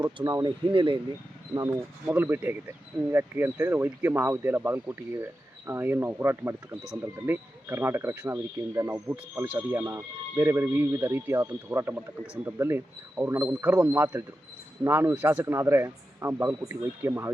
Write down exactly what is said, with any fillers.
ಚುನಾವಣೆ ಹಿನ್ನೆಲೆಯಲ್ಲಿ ನಾನು ಮೊದಲು ಭೇಟಿಯಾಗಿದ್ದೆ. ಯಾಕೆ ಅಂತೇಳಿದರೆ ವೈದ್ಯಕೀಯ ಮಹಾವಿದ್ಯಾಲಯ ಬಾಗಲಕೋಟೆಗೆ ಏನು ನಾವು ಹೋರಾಟ ಮಾಡಿರ್ತಕ್ಕಂಥ ಸಂದರ್ಭದಲ್ಲಿ ಕರ್ನಾಟಕ ರಕ್ಷಣಾ ವೇದಿಕೆಯಿಂದ ನಾವು ಬೂತ್ ಪಾಲಿಸ್ ಅಭಿಯಾನ ಬೇರೆ ಬೇರೆ ವಿವಿಧ ರೀತಿಯಾದಂಥ ಹೋರಾಟ ಮಾಡ್ತಕ್ಕಂಥ ಸಂದರ್ಭದಲ್ಲಿ ಅವರು ನನಗೊಂದು ಕರೆದು ಒಂದು ಮಾತು ಹೇಳಿದರು. ನಾನು ಶಾಸಕನಾದರೆ ಬಾಗಲಕೋಟೆ ವೈದ್ಯಕೀಯ ಮಹಾವಿದ್ಯಾಲಯ